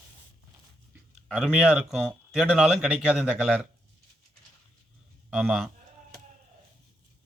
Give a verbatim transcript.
அருமையாக இருக்கும். தேடினாலும் கிடைக்காது இந்த கலர். ஆமாம்,